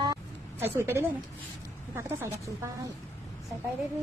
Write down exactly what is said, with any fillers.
ใส่สูตรไปเรื่อยๆนะลูกค้าก็จะใส่แบบสูตรไปใส่ไปเรื่อย